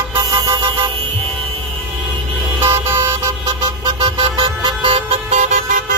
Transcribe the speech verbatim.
(no speech)